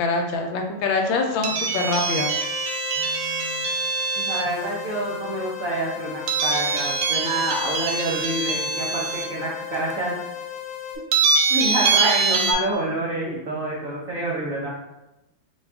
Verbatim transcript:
Cucarachas. Las cucarachas son súper rápidas. La verdad yo no me gustaría hacer una cucaracha, suena horrible horrible y aparte que las cucarachas ya traen los malos olores y todo eso, sería horrible, ¿no?